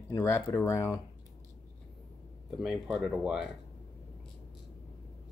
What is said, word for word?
and wrap it around the main part of the wire.